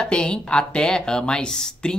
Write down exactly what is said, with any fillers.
tem até uh, mais trinta